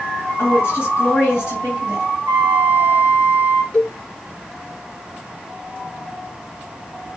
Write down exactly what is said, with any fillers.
Oh, it's just glorious to think of it.